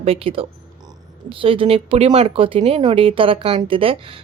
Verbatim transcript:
ಬೇಕಿದು. So ಇದನ್ನ ಈಗ ಪುಡಿ ಮಾಡ್ಕೋತೀನಿ ನೋಡಿ, ಈ ಥರ ಕಾಣ್ತಿದೆ.